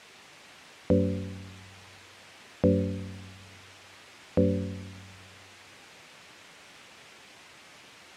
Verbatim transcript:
(no speech)